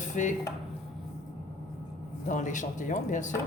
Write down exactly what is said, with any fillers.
fait dans l'échantillon, bien sûr.